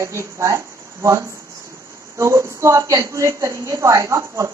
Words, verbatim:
Divided by one sixty, तो इसको आप कैलकुलेट करेंगे तो आएगा फोर्टी।